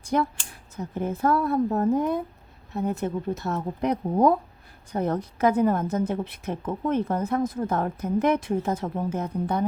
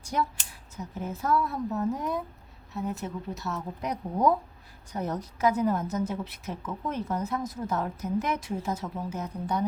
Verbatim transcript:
그렇죠? 자, 그래서 한 번은 반의 제곱을 더하고 빼고, 그래서 여기까지는 완전 제곱식 될 거고, 이건 상수로 나올 텐데 둘 다 적용돼야 된다는